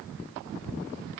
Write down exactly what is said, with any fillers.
(no speech)